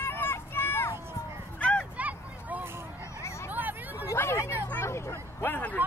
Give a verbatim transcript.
one hundred.